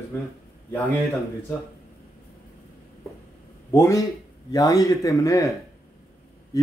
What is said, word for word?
그러면 양에 해당되죠. 몸이 양이기 때문에